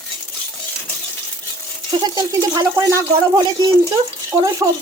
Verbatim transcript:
সরষের তেল কিন্তু ভালো করে না গরম হলে কিন্তু কোনো সবজি